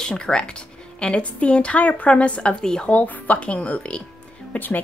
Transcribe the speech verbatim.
correct. And it's the entire premise of the whole fucking movie, which makes